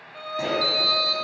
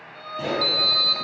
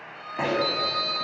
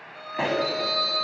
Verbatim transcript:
(no speech)